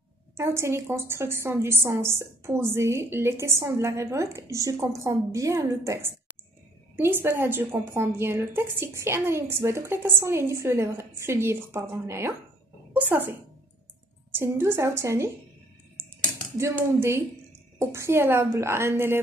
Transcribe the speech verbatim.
Une construction du sens posé, les questions de la rubrique, je comprends bien le texte. بالنسبة لهاد je comprends bien le texte يكفي أنني نكتب هادوك لي كاسيون لي عندي في لو في ليفر باردون هنايا وصافي. تندوز عاوتاني demander au préalable à un élève